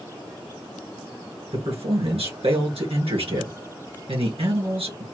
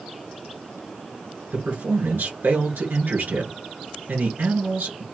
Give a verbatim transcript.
The performance failed to interest him, and the animals